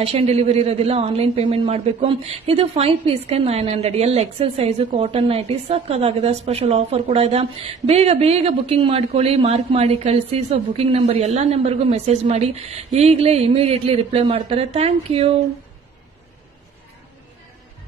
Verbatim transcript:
Cash on delivery ಇರೋದಿಲ್ಲ, online payment ಮಾಡಬೇಕು. ಇದು five ಪೀಸ್ಗೆ nine hundred L XL size cotton nighty ಸಕ್ಕದಾಗಿದೆ. Special offer ಕೂಡ ಇದೆ. ಬೇಗ ಬೇಗ ಬುಕಿಂಗ್ ಮಾಡ್ಕೊಳ್ಳಿ, ಮಾರ್ಕ್ ಮಾಡಿ ಕಳಿಸಿ. ಸೊ ಬುಕಿಂಗ್ ನಂಬರ್ ಎಲ್ಲಾ ನಂಬರ್ಗೂ ಮೆಸೇಜ್ ಮಾಡಿ, ಈಗಲೇ ಇಮಿಡಿಯೇಟ್ಲಿ ರಿಪ್ಲೈ ಮಾಡ್ತಾರೆ. Thank you.